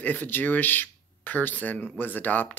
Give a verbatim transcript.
If a Jewish person was adopted